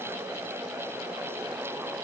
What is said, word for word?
(no speech)